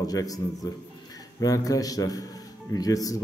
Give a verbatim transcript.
alacaksınızdır. Ve arkadaşlar ücretsiz